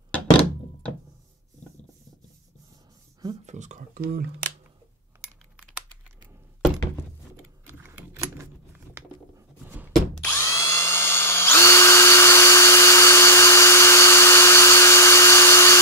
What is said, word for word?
Huh, feels quite good.